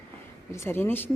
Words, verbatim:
Jadi hari ini